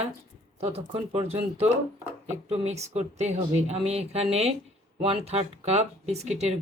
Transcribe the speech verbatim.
ততক্ষণ পর্যন্ত একটু মিক্স করতে হবে। আমি এখানে ওয়ান থার্ড কাপ বিস্কিটের